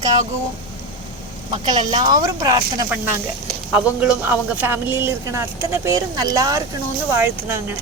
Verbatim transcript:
அவங்களுக்காகவும் மக்கள் எல்லாரும் பிரார்த்தனை பண்ணாங்க. அவங்களும் அவங்க ஃபேமிலியில் இருக்கிற அத்தனை பேரும் நல்லா இருக்கணும்னு வாழ்த்துனாங்க.